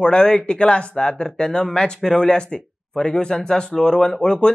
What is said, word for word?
थोडा वेळ टिकला असता तर त्यानं मॅच फिरवली असती. फर्ग्युसनचा स्लोअर वन ओळखून